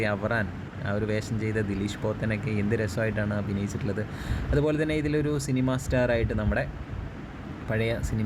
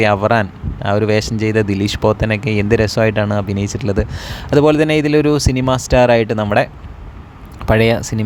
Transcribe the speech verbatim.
അവറാൻ ആ ഒരു വേഷം ചെയ്ത ദിലീഷ് പോത്തനൊക്കെ എന്ത് രസമായിട്ടാണ് അഭിനയിച്ചിട്ടുള്ളത്. അതുപോലെ തന്നെ ഇതിലൊരു സിനിമ സ്റ്റാറായിട്ട് നമ്മുടെ പഴയ സിനിമ